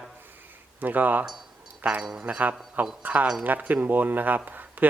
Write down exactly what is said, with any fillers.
แล้วก็แต่งนะครับเอาข้างงัดขึ้นบนนะครับเพื่อ